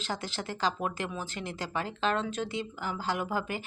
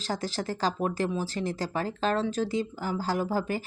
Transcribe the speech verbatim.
সাথে সাথে কাপড় দিয়ে মুছে নিতে পারি, কারণ যদি ভালোভাবে